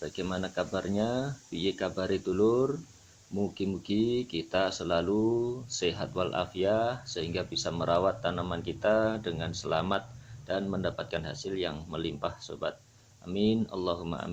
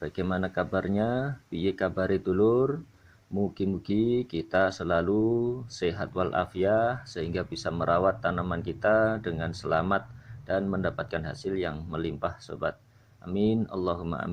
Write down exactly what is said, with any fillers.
Bagaimana kabarnya? Piye kabare dulur? Mugi-mugi kita selalu sehat walafiat sehingga bisa merawat tanaman kita dengan selamat dan mendapatkan hasil yang melimpah sobat. Amin Allahumma amin.